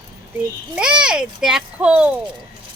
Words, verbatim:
দেখলে দেখো